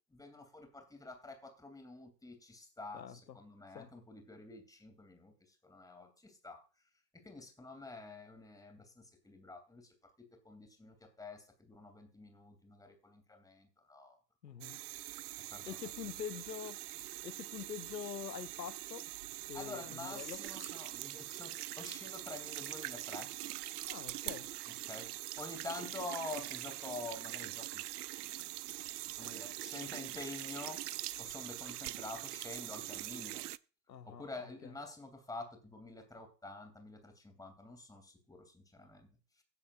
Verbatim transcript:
vengono fuori partite da tre quattro minuti, ci sta, certo, secondo me, sì. Anche un po' di più, arrivi ai cinque minuti, secondo me, oh, ci sta. E quindi secondo me è abbastanza equilibrato. Invece partite con dieci minuti a testa che durano venti minuti, magari con l'incremento, no. Mm-hmm. E che punteggio, e che punteggio hai fatto? Che allora il massimo sono, oscillo tra i mille due e i mille tre. Ah, ok. Ok. Ogni tanto se gioco, magari gioco senza impegno o sono deconcentrato, scendo anche a mille. Uh-huh, oppure okay. Il massimo che ho fatto è tipo milletrecentottanta, milletrecentocinquanta, non sono sicuro sinceramente.